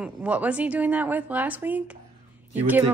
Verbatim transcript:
What was he doing that with last week? He, he would give take